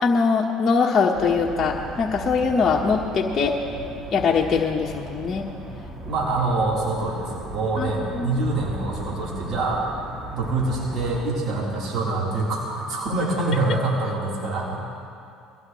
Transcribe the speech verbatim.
あの、ノウハウというか、なんかそういうのは持っててやられてるんですもんね。まあ、あの、その通りです。もうね、にじゅうねんこの仕事をして、じゃあ、独立して、一から何かしようなんていう、そんな感じがなかったもんですから。